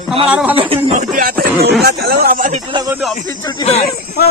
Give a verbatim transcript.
আমার আরো ভালো